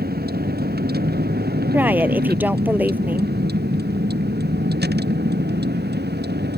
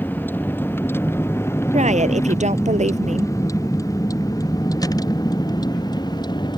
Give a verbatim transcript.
Try it if you don't believe me.